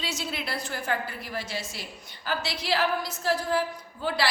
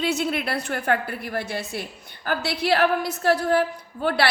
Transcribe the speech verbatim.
Increasing returns to A factor की वजह से। अब देखिए अब हम इसका जो है वो